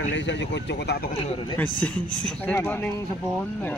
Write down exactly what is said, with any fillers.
Lagi saja kocok tak tahu ke mana. Mesti. Saya paling sepon.